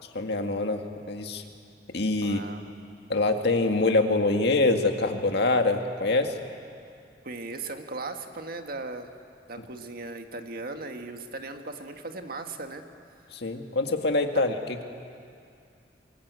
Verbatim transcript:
com a minha nona, é isso. E Ah, lá tem molho à bolonhesa, carbonara, conhece? conheço, é um clássico, né, da, da cozinha italiana e os italianos gostam muito de fazer massa, né? Sim. Quando você foi na Itália, que...